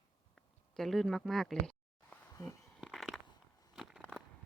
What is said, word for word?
จะลื่นมากๆเลย